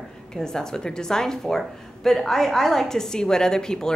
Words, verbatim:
because that's what they're designed for. But I, I like to see what other people are